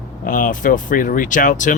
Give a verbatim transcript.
uh, feel free to reach out to